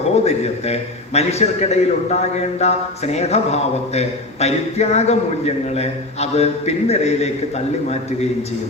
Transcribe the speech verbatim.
സഹോദര്യത്തെ, മനുഷ്യർക്കിടയിൽ ഉണ്ടാകേണ്ട സ്നേഹഭാവത്തെ, പരിത്യാഗ മൂല്യങ്ങളെ അത് പിൻനിരയിലേക്ക് തള്ളി മാറ്റുകയും ചെയ്യുന്നു.